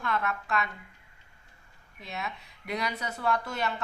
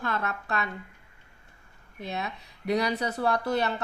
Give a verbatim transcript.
harapkan ya, dengan sesuatu yang